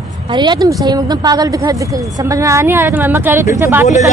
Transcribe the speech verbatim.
अरे यार तुम सही एकदम पागल दिखा, दिखा समझ में आ नहीं आ रहा। तो मैं कह रही तुमसे बात